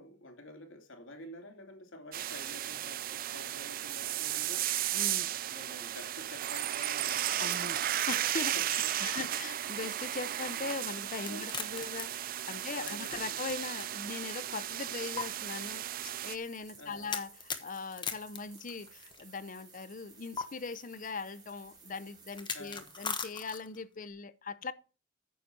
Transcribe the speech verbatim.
వంటగదిలోకి సరదాగా ఎళ్లారా? లేదంటే సరదాగా ట్రై చేసారా? హ్మ్. బెస్ట్ చెఫ్ అమ్మో! బెస్ట్ చెఫ్ అంటే మనకి టైం పడుతది గదా! అంటే అదొక రకమైన నేనేదో కొత్తది ట్రై చేస్తున్నాను. ఏ నేను ఆ! చాలా ఆహ్, చాలా మంచి దాన్నేమంటారు ఇన్‌స్పిరేషన్‌గా ఎళ్ళటం, దాన్ని దాన్ని చే ఆ! దాన్ని చేయాలని జెప్పి ఎళ్ళే అట్లా